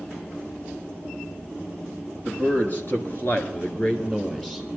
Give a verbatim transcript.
The birds took flight with a great noise.